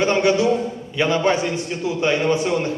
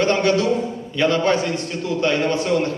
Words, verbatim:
В этом году я на базе Института инновационных